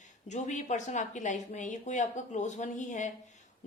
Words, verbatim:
जो भी ये पर्सन आपकी लाइफ में है, ये कोई आपका क्लोज वन ही है